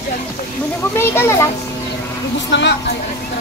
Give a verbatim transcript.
Muna bumili ka na lang. Ubus na nga.